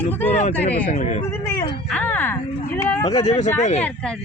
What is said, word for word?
முப்பது ரூபா சின்ன பசங்களுக்கு. ஆ இதுல பக்கா ஜெபி சக்கரை இருக்காது.